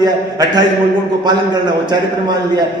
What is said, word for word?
अट्ठाईस मूल गुण को पालन करना वो चारित्र मान लिया।